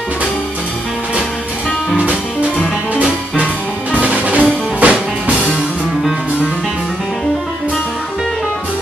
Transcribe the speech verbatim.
(no speech)